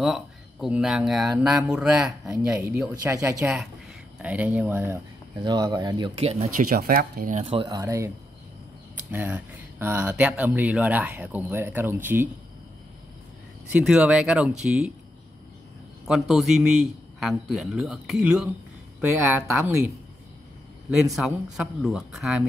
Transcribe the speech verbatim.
đó cùng nàng uh, Namura uh, nhảy điệu cha cha cha đấy, thế nhưng mà do gọi là điều kiện nó chưa cho phép thì là thôi ở đây à, à, test âm ly loa đài cùng với lại các đồng chí. Xin thưa với các đồng chí, con Tojimi hàng tuyển lựa kỹ lưỡng P A tám nghìn lên sóng sắp được hai mươi